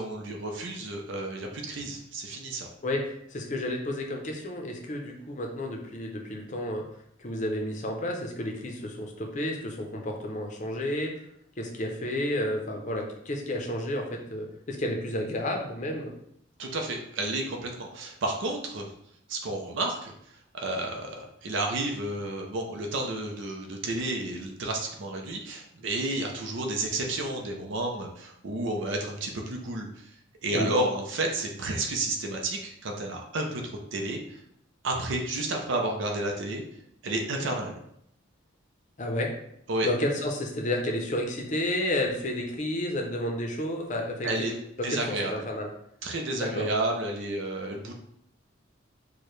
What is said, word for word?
on lui refuse, heu, il y a plus de crise, c'est fini ça. Ouais, c'est ce que j'allais te poser comme question. Est-ce que du coup maintenant depuis depuis le temps, heu, que vous avez mis ça en place, est-ce que les crises se sont stoppées? Est-ce que son comportement a changé? Qu'est-ce qui a fait? Heu, enfin voilà, qu'est-ce qui a changé en fait, heu? Est-ce qu'elle est plus agréable même? Tout à fait, elle l'est complètement. Par contre, ce qu'on remarque, heu, il arrive, heu, bon, le temps de de de télé est drastiquement réduit, mais il y a toujours des exceptions, des moments où on va être un petit peu plus cool. Et Oui. alors, en fait, c'est presque systématique, quand elle a un peu trop de télé, après, juste après avoir regardé la télé, elle est infernale. Ah ouais? Oui, Dans quel sens? C'est-à-dire qu'elle est surexcitée, elle fait des crises, elle demande des choses, enfin, elle fait elle est dans quel sens elle est désagréable, infernale? très D'accord. désagréable, elle est, heu, elle boude